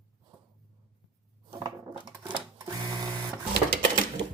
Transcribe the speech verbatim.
(no speech)